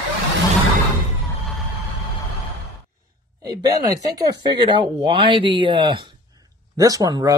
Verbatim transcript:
Hey, Ben, I think I figured out why the uh, this one rubs.